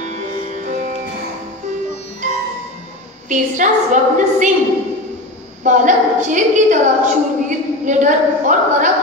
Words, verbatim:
तीसरा स्वप्न सिंह। बालक शेर की तरह शूरवीर, निडर और पराक्रमी